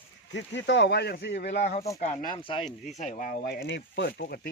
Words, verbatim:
ที่ที่ต่อไว้อย่างที่เวลาเขาต้องการน้ำใส่ที่ใส่วาล์วไว้อันนี้เปิดปกติ